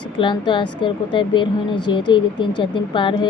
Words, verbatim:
ক্লান্ত আজকে আর কোথায় বের হয়নি, যেহেতু ঈদের তিন চার দিন পার হয়ে